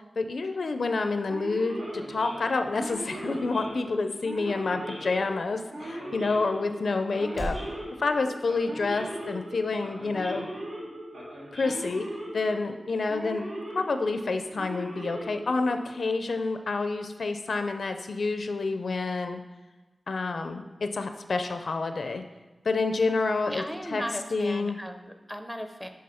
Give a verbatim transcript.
But usually when I'm in the mood to talk, I don't necessarily want people to see me in my pajamas, you know, or with no makeup. If I was fully dressed and feeling, you know, prissy, then, you know, then probably FaceTime would be okay. On occasion, I'll use FaceTime, and that's usually when um, it's a special holiday. But in general, Yeah, I if am not a fan texting, of I'm not a fan